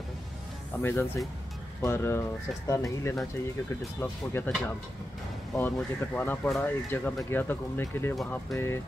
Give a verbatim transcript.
Amazon से ही, पर सस्ता नहीं लेना चाहिए क्योंकि डिस्क लॉक हो गया था जाम और मुझे कटवाना पड़ा। एक जगह मैं गया था घूमने के लिए, वहाँ पे